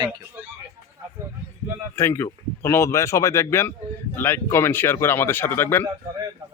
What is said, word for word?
Thank you thank you ধন্যবাদ ভাইয়া। সবাই দেখবেন, লাইক কমেন্ট শেয়ার করে আমাদের সাথে থাকবেন।